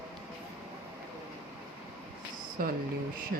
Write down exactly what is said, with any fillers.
solution.